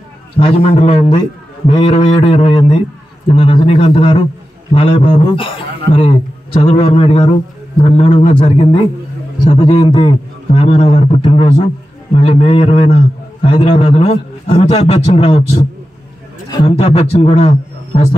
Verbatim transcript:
రాజమండ్రిలో ఉంది. మే ఇరవై ఏడు ఇరవై ఎనిమిది నిన్న రజనీకాంత్ గారు, బాలయ్య బాబు, మరి చంద్రబాబు నాయుడు గారు బ్రహ్మాండంగా జరిగింది. శత జయంతి రామారావు గారు పుట్టినరోజు. మళ్ళీ మే ఇరవైన హైదరాబాద్ లో అమితాబ్ బచ్చన్ రావచ్చు. అమితాబ్ బచ్చన్ కూడా వస్తారు.